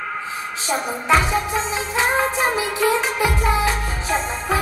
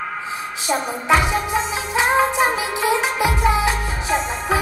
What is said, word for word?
ชอบมองตาชอบทำหน้าเขาทำให้คิดไปไกลชอบมาคุย